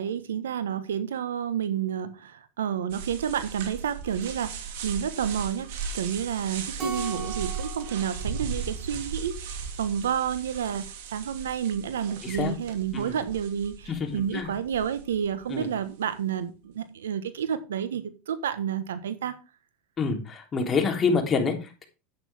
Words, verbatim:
Đấy, chính ra nó khiến cho mình, ờ, ờ, nó khiến cho bạn cảm thấy sao? Kiểu như là, mình rất tò mò nhá, kiểu như là, trước khi đi ngủ thì cũng không thể nào tránh được những cái suy nghĩ vòng vo như là sáng hôm nay mình đã làm được Chính xác. gì, hay là mình hối Ừm. hận điều gì, mình nghĩ quá nhiều ấy. Thì, ờ, không biết Ừm. là bạn, ờ, ờ, cái kỹ thuật đấy thì giúp bạn, ờ, cảm thấy sao? Ừm, mình thấy là khi mà thiền ấy